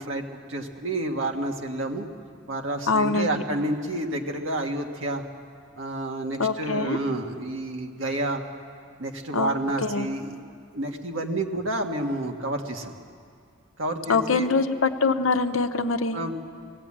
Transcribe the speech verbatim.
Flight book చేసుకుని వారణాసి వెళ్ళాము. వారణాసి వెళ్ళి అవునండి. అక్కడి నుంచి దగ్గరగా అయోధ్య, నెక్స్ట్ ఓకే. ఈ Gaya, next okay. Varanasi, next ఇవన్నీ కూడా మేము కవర్ చేసాం. Cover okay. చేసి ఎన్ని రోజులు పట్టు ఉన్నారండి అక్కడ మరి?